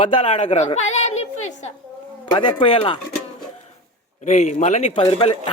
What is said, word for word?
పద్దాలు ఆడకరారు పది ఎక్కువ ఇవ్వాలా రే మళ్ళీ నీకు పది రూపాయలు